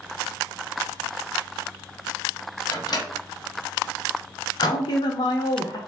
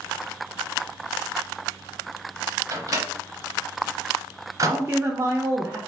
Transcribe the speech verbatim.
I'll give him my all.